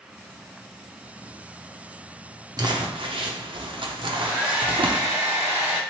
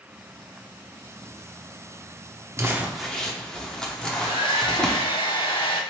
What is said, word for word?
(no speech)